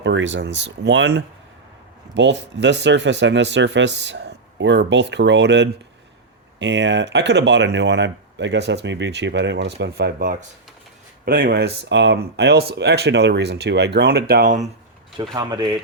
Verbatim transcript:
reasons. One, both this surface and this surface were both corroded, and I could have bought a new one. I I guess that's me being cheap. I didn't want to spend five bucks. But anyways, um, I also actually another reason too. I ground it down to accommodate